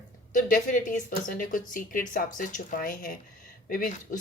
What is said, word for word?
तो डेफिनेटली इस पर्सन ने कुछ सीक्रेट्स आपसे छुपाए हैं। May be